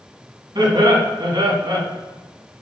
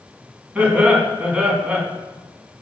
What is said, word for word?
(no speech)